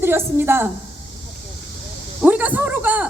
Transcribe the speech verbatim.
드렸습니다. 우리가 서로가